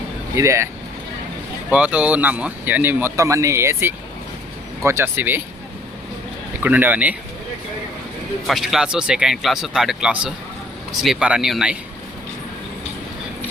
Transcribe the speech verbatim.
ఇదే పోతూ ఉన్నాము. ఇవన్నీ మొత్తం అన్నీ ఏసీ కోచెస్ ఇవి. ఇక్కడ ఉండేవన్నీ first class, second class, third class, sleeper అన్నీ ఉన్నాయి.